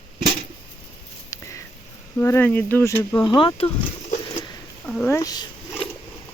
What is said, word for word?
Варені дуже багато, але ж